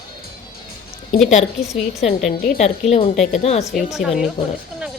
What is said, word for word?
ఇది Turkey sweets అంటండి, టర్కీలో ఉంటాయి కదా ఆ స్వీట్స్ ఇవన్నీ కూడా.